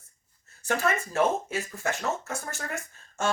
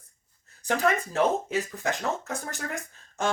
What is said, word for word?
Sometimes no is professional customer service. Um,